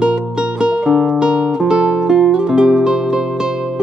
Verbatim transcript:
(no speech)